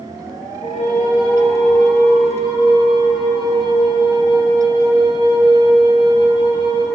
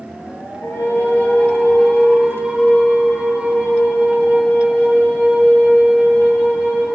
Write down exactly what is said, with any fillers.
(no speech)